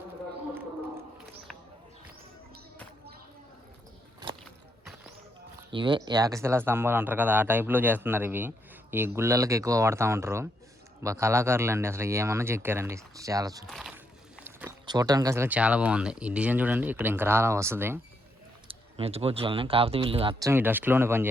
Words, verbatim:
ఇవే ఏకశిలా స్తంభాలు అంటారు కదా, ఆ టైప్లో చేస్తున్నారు. ఇవి ఈ గుళ్ళలకి ఎక్కువ వాడుతూ ఉంటారు. బాగా కళాకారులు అండి, అసలు ఏమన్నా చెక్కారండి. చాలా చూడటానికి అసలు చాలా బాగుంది. ఈ డిజైన్ చూడండి, ఇక్కడ ఇంకా రాలా వస్తుంది, మెచ్చుకోవచ్చు వాళ్ళని. కాకపోతే వీళ్ళు అచ్చం ఈ డస్ట్లోనే పనిచేస్తారు.